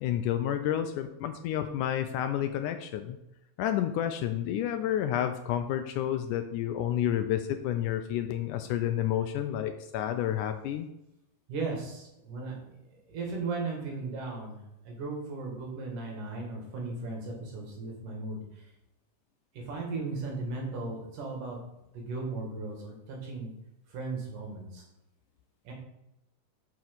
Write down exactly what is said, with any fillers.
in Gilmore Girls reminds me of my family connection. Random question: do you ever have comfort shows that you only revisit when you're feeling a certain emotion, like sad or happy? Yes, when I, if and when I'm feeling down, I go for Brooklyn Nine-Nine or Funny Friends episodes to lift my mood. If I'm feeling sentimental, it's all about the Gilmore Girls or touching Friends moments.